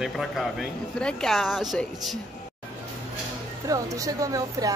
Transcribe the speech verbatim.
Vem pra cá, vem. Vem pra cá, gente. Pronto, chegou meu prato.